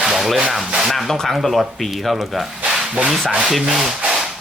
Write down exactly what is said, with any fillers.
บอกเลยน้ำน้ำต้องขังตลอดปีครับแล้วก็บ่มีสารเคมี